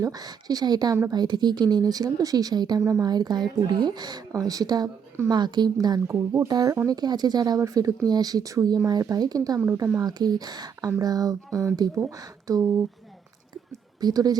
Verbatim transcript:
সেই শাড়িটা আমরা বাড়ি থেকেই কিনে এনেছিলাম। তো সেই শাড়িটা আমরা মায়ের গায়ে পরিয়ে সেটা মাকেই দান করবো। ওটার অনেকে আছে যারা আবার ফেরত নিয়ে আসে ছুঁয়ে মায়ের পায়ে, কিন্তু আমরা ওটা মাকেই আমরা দেবো। তো ভেতরে